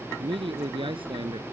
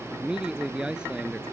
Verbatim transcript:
Immediately the ice landed.